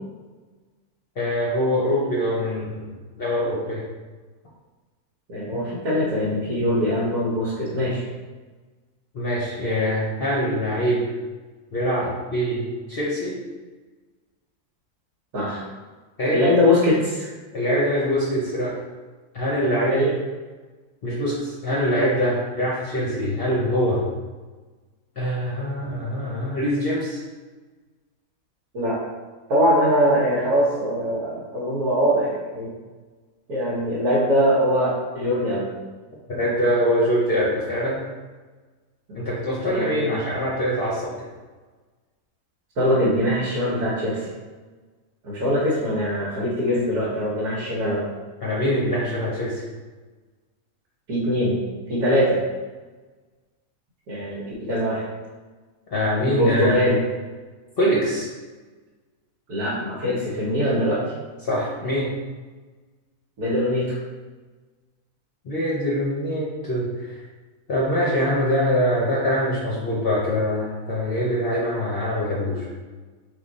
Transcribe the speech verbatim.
آه هو أوروبي، أه من دولة أوروبية. يعني هو في ثلاثة يعني في يوليان وبوسكيت ماشي. ماشي. آه هل اللعيب بيلعب في تشيلسي؟ صح. اللعيب إيه؟ ده بوسكيتس. اللعيب ده مش بوسكيتس، لأ. هل اللعيب ايه. مش بوسكيتس، هل اللعيب ده بيلعب في تشيلسي؟ هل هو آه آه آه ريس جيمس؟ لا طبعا انا يعني خلاص آه، اظن هو واضح يعني. يعني اللعيب ده هو جوردي ألبا. اللعيب ده هو جوردي ألبا فعلا. أنت كنت مختار تمام لمين؟ عشان أنا ابتديت أتعصب كده. اختار لك الجناح الشمال بتاع تشيلسي. أنا مش هقول لك اسمه يعني هخليك تجس دلوقتي هو الجناح الشمال اهو. على مين الجناح شمال تشيلسي؟ في اتنين، في تلاتة، يعني في كذا واحد. آه مين آه برتغالي. فيليكس. لا ما فيليكس في الميلان دلوقتي. صح، مين؟ بيدرو نيتو. بيدرو نيتو. طب ماشي يا عم، ده ده, ده كلام مش مظبوط بقى كده. انت جايب لي لعيبه ما انا ما بحبوش.